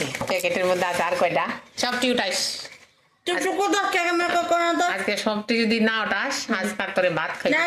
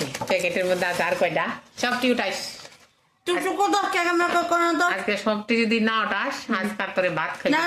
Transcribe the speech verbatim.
প্যাকেটের মধ্যে আছে আর কয়টা সবটি উঠাইস আজকে সবটি যদি না উঠাস আজকে তোরে ভাত খাই